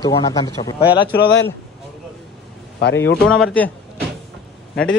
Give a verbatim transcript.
ತಗೊಂಡಂತ chocolate ಎಲ್ಲ ಚಲೋ ಅದ ಇಲ್ಲ ಬಾರಿ ಯೂಟ್ಯೂಬ್ನ ಬರ್ತೀಯ ನಡೀತಿ